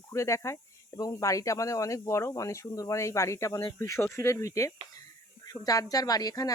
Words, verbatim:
ঘুরে দেখায়। এবং বাড়িটা আমাদের অনেক বড়, মানে সুন্দরবনে এই বাড়িটা মানে শ্বশুরের ভিটে, যার যার বাড়ি এখানে